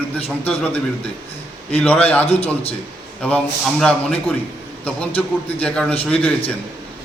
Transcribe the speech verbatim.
বিরুদ্ধে সন্ত্রাসবাদের বিরুদ্ধে এই লড়াই আজও চলছে এবং আমরা মনে করি তপন চক্রবর্তী যে কারণে শহীদ হয়েছেন